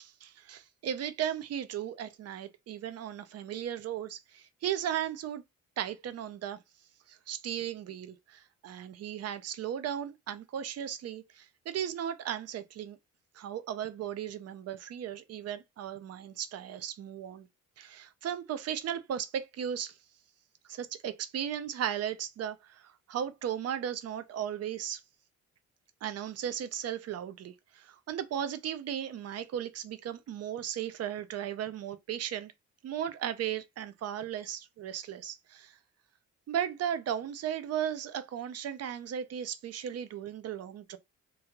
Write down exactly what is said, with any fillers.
Every time he drove at night, even on a familiar roads, his hands would tighten on the steering wheel, and he had slowed down unconsciously. It is not unsettling how our body remember fear, even our minds tires move on. From professional perspectives, such experience highlights the how trauma does not always announces itself loudly. On the positive day, my colleagues become more safer, driver more patient, more aware, and far less restless. But the downside was a constant anxiety, especially during the long trip.